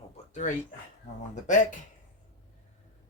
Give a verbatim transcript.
I'll put three along the back.